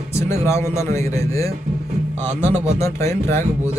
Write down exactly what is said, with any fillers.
சின்ன கிராமம் தான் நினைக்கிறேன் இது. அந்தாண்ட பார்த்தா ட்ரெயின் ட்ராக்கு போகுது.